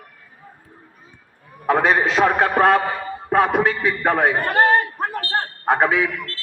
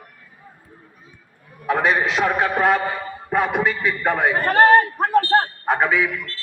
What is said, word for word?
আমাদের সরকার প্রাথমিক বিদ্যালয়ে আগামী